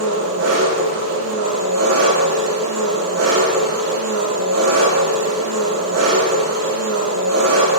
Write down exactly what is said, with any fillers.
(no speech)